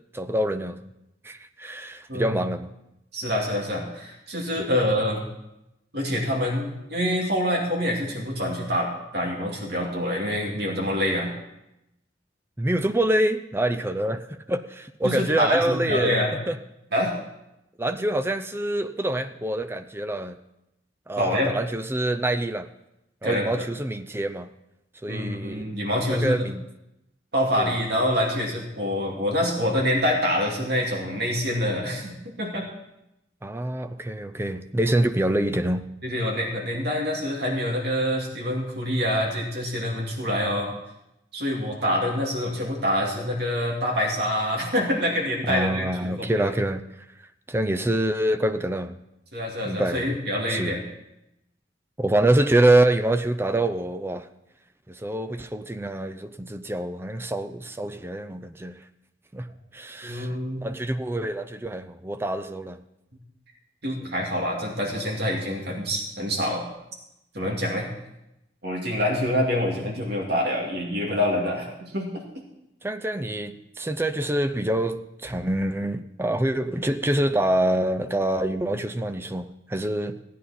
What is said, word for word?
找不到人了，比较忙嗯，了。是啊，是啊，是啊，就是呃，而且他们因为后来后面也是全部转去打打羽毛球比较多了，因为没有这么累啊，没有这么累，哪里可能？我感觉还就是打篮要累耶。球比较累啊，啊，篮球好像是不懂哎，我的感觉了。呃，打篮懂嘞，球是耐力了，然后羽毛球对，是敏捷嘛，所以嗯，羽毛球是那个敏，爆发力，对，然后篮球也是我我那时我的年代打的是那种内线的，啊，OK OK，内线就比较累一点哦。对对，我年年代那时还没有那个 Steven Curry 啊，这这些人们出来哦，所以我打的那时候全部打的是那个大白鲨那个年代的那个啊，OK 啦 中锋，OK 啦，这样也是怪不得了，是啊是啊是啊，所明白，以比较累一是。点。我反而是觉得羽毛球打到我哇，有时候会抽筋啊，有时候整只脚好像烧烧起来那种感觉。篮球嗯，就不会，篮球就还好。我打的时候呢，就还好啦，这但是现在已经很很少，怎么讲呢？我已经篮球那边我已经很久没有打了，也约不到人了。这样这样你现在就是比较常啊，会就就是打打羽毛球是吗？你说还是